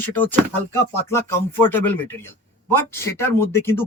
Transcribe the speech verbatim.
সেটা হচ্ছে হালকা পাতলা কমফোর্টেবল মেটেরিয়াল, বাট সেটার মধ্যে কিন্তু